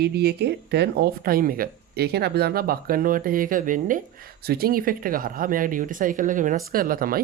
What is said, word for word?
E D එකේ turn off time එක. ඒ කියන්නේ අපි දන්නවා බක් කන්වර්ටර් එක වෙන්නේ ස්විචින් ඉෆෙක්ට් එක හරහා මෙයාගේ ඩියුටි සයිකල් එක වෙනස් කරලා තමයි